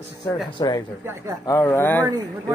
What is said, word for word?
Sir, yeah. Sir, sir. Yeah, yeah. All right. Good morning. Good morning.